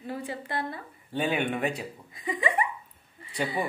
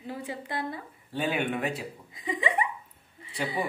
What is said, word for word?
నువ్వు చెప్తా అన్నా? లేదు నువ్వే చెప్పు. చెప్పు.